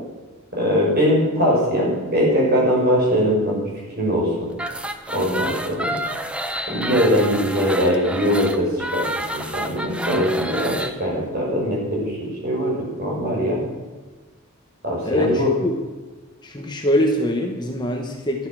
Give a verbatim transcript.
Ee, benim tavsiyem B T K'dan başlayalım, bir fikrim olsun. Ondan sonra nereden bizlere yönetmesi çıkartırsın. Kaynaklarda nette bir sürü şey var. Ama var ya. Tavsiyem evet, bu. Çünkü şöyle söyleyeyim, bizim mühendislik teknik